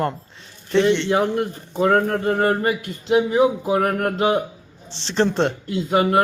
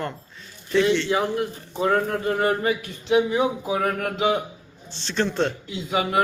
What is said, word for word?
Tamam. Peki. Şey, yalnız koronadan ölmek istemiyorum. Koronada sıkıntı. İnsanlar